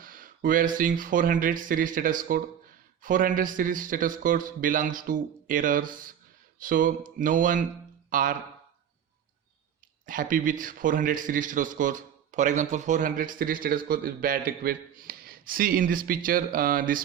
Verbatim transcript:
we are seeing four hundred series status code. four hundred series status codes belongs to errors, so no one are happy with four hundred series status codes. For example, four hundred series status code is bad request. See in this picture, uh, this